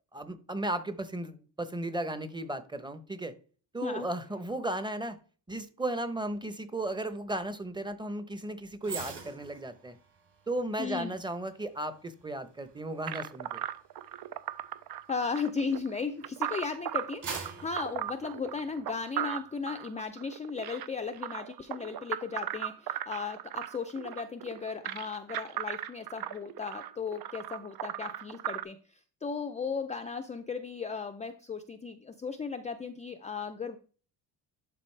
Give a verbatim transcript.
अब अब मैं आपके पसंद पसंदीदा गाने की ही बात कर रहा हूँ, ठीक है? तो हाँ। अ, वो गाना है ना, जिसको है ना हम हम किसी को अगर वो गाना सुनते हैं ना, तो हम किसी न किसी को याद करने लग जाते हैं। तो मैं जानना हुँ। चाहूँगा कि आप किसको याद करती हैं वो गाना सुन के? हाँ, जी, नहीं, किसी को याद नहीं करती है। हाँ, वो मतलब होता है ना, गाने ना आपको ना इमेजिनेशन लेवल पे अलग इमेजिनेशन लेवल पे लेके जाते हैं। अ, आप सोचने लग जाते हैं कि अगर हाँ, अगर लाइफ में ऐसा होता तो कैसा होता, क्या फ़ील करते। तो वो गाना सुनकर भी अ, मैं सोचती थी सोचने लग जाती हूँ कि अ, अगर